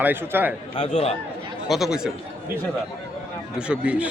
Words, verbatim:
আড়াইশো চায়? হ্যাঁ জোড়া। কত কইছেন? বিশ হাজার। দুশো বিশ।